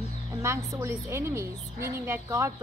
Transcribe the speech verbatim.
amongst all his enemies, meaning that God